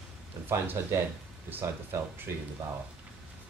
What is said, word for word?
and finds her dead beside the felled tree in the bower.